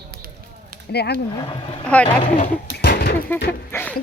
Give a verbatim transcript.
এটা আগুন হয় আগুন